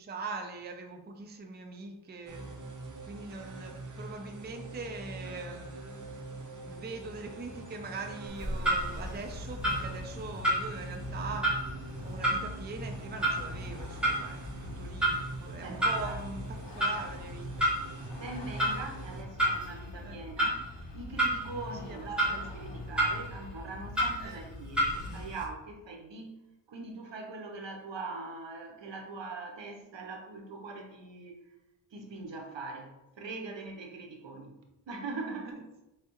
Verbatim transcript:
sociale, avevo pochissime amiche, quindi non, probabilmente eh, vedo delle critiche magari io adesso, perché adesso io in realtà ho una vita piena e prima non ce l'avevo, insomma, tutto lì, è un po' un particolare la mia vita. Per me, che adesso ho una vita piena, i criticosi che lasciano criticare avranno sempre da dire, fai A, che fai B, quindi tu fai quello che la tua, che la tua testa e la- il tuo cuore ti, ti spinge a fare. Fregatene dei criticoni.